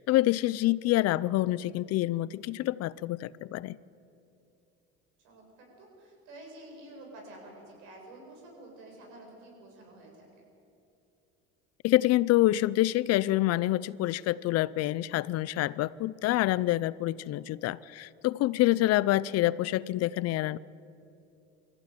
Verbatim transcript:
তবে দেশের রীতি আর আবহাওয়া অনুযায়ী কিন্তু এর মধ্যে কিছুটা পার্থক্য থাকতে পারে। চমৎকার তো। তো এই যে ইউরোপ বা জাপানে যে ক্যাজুয়াল পোশাক বলতে সাধারণত কি বোঝানো হয়ে থাকে? এক্ষেত্রে কিন্তু ওইসব দেশে ক্যাজুয়াল মানে হচ্ছে পরিষ্কার তুলার প্যান্ট, সাধারণ শার্ট বা কুর্তা, আরামদায়ক আর পরিচ্ছন্ন জুতা। তো খুব ঢিলেঢালা বা ছেঁড়া পোশাক কিন্তু এখানে এড়ানো